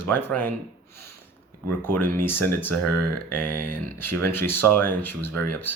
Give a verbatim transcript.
my friend recorded me, sent it to her, and she eventually saw it and she was very upset.